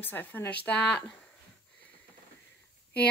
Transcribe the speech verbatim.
So I finished that.